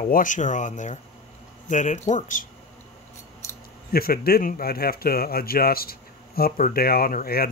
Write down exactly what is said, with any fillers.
a washer on there, that it works. If it didn't, I'd have to adjust up or down or add